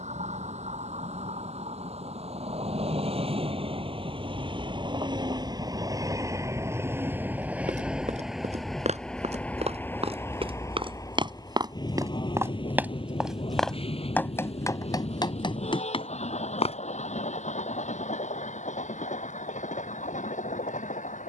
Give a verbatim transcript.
(no speech)